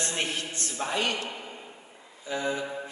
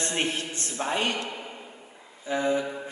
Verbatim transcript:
nicht zwei äh,